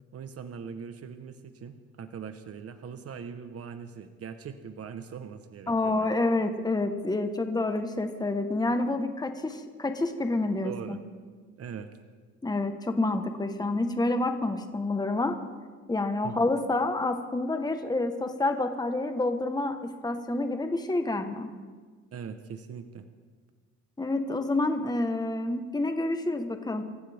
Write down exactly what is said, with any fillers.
O insanlarla görüşebilmesi için arkadaşlarıyla halı sahayı bir bahanesi, gerçek bir bahanesi olması gerekiyor Oo, bence. evet, evet. Ee, Çok doğru bir şey söyledin. Yani bu bir kaçış, kaçış gibi mi Doğru. diyorsun? Evet. Evet, çok mantıklı şu an. Hiç böyle bakmamıştım bu duruma. Yani o Hı hı. halı saha aslında bir e, sosyal bataryayı doldurma istasyonu gibi bir şey galiba. Evet, kesinlikle. Evet, o zaman e, yine görüşürüz bakalım.